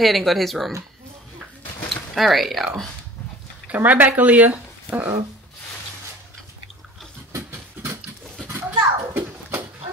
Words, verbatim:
ahead and go to his room. All right, y'all. Come right back, Aaliyah. Uh-oh.